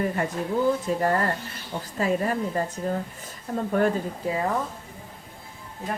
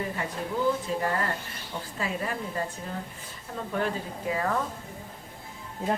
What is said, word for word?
가지고 제가 업 스타일을 합니다. 지금 한번 보여드릴게요. 이렇게